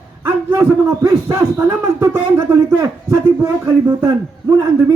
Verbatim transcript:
adlaw sa mga prisa sa tanang magtotoong Katoliko sa tibuok kalibutan. Muna ang